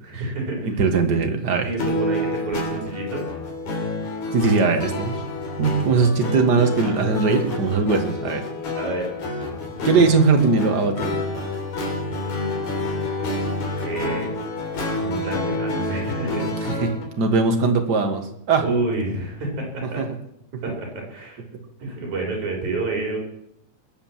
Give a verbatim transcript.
Interesante. A ver. Por ahí que te pones sencillito. Sí, sí, sí, a ver, este. Como esos chistes malos que hacen reír, como esos huesos. A ver. A ver. ¿Qué le dice un jardinero a otro? Eh. Nos vemos cuando podamos. Ah. Uy. Bueno, creativo, bueno.